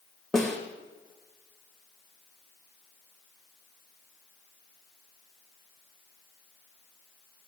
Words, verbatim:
(no speech)